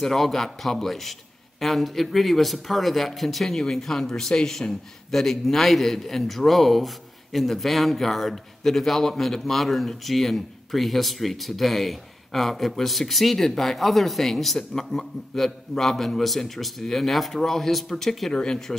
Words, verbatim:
that all got published. And it really was a part of that continuing conversation that ignited and drove in the vanguard the development of modern Aegean prehistory today. Uh, it was succeeded by other things that, that Robin was interested in. After all, his particular interest